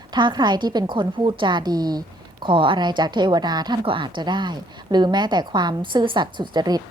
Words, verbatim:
ถ้าใครที่เป็นคนพูดจาดีขออะไรจากเทวดาท่านก็อาจจะได้หรือแม้แต่ความซื่อสัตย์สุจริต